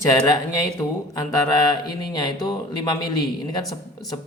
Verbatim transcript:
jaraknya itu antara ininya itu lima mili. Ini kan